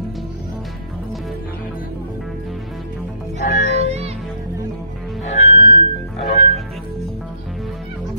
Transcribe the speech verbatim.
(no speech)